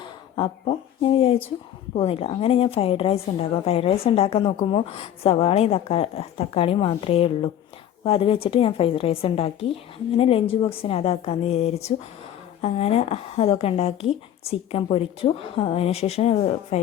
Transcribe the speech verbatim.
അപ്പോൾ ഞാൻ വിചാരിച്ചു പോകുന്നില്ല. അങ്ങനെ ഞാൻ ഫ്രൈഡ് റൈസ് ഉണ്ടാക്കുക. ഫ്രൈഡ് റൈസ് ഉണ്ടാക്കാൻ നോക്കുമ്പോൾ സവാളയും തക്കാ തക്കാളിയും മാത്രമേ ഉള്ളൂ. അപ്പോൾ അത് വെച്ചിട്ട് ഞാൻ ഫ്രൈഡ് റൈസ് ഉണ്ടാക്കി. അങ്ങനെ ലഞ്ച് ബോക്സിന് അതാക്കാമെന്ന് വിചാരിച്ചു. അങ്ങനെ അതൊക്കെ ഉണ്ടാക്കി ചിക്കൻ പൊരിച്ചു. അതിനുശേഷം ഫ്രൈ